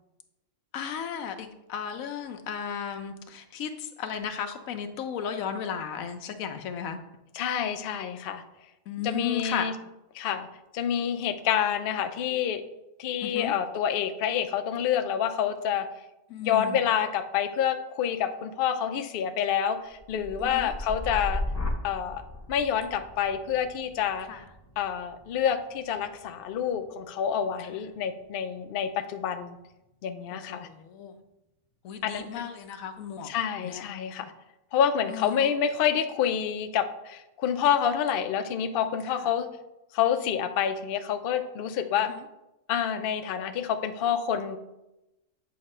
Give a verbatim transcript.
อา อีก อ่า เรื่อง อ่า ที่ ส อะไรนะคะ เข้าไปในตู้แล้วย้อนเวลา อะไรสักอย่างใช่ไหมคะ? ใช่ ใช่ค่ะ อืจะมี ม ค่ะ ค่ะ จะมีเหตุการณ์น่ะค่ะที่ ที่ อือฮึ เอ่อ ตัวเอก พระเอกเขาต้องเลือกแล้วว่า เขาจะอืย้อนเวม ลากลับไปเพื่อคุยกับคุณพ่อเขาที่เสียไปแล้ว หรือวอือ่าฮึ เขาจะ เอ่อ ไม่ย้อนกลับไปเพื่อที่จะ ค่ะ เอ่อ เลือกที่จะรักษาลูกของเขาเอาไว้ค่ะ ใน ใน ในปัจจุบัน อย่างเงี้โอยค้โฮ ่ะ อุ๊ย ดอันีนั้นคมืากอ เลยนะคะคุณหมวก ใช่ อันเนี้ย ใช่ค่ะ เพราะว่าเหมืออนเขาไม่ ืม ไม่ค่อยได้คุยกับคุณพ่อเขาเท่าไร แล้วทีนี้พอคุณคพ่อ่เขา ะ เขาเสียไป ทีเนี้ยเขาก็รู้สึกว่อา ือฮึ อา ในฐานะที่เขาเป็นพ่อคน